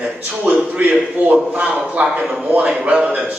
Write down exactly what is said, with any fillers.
at two and three and four and five o'clock in the morning rather than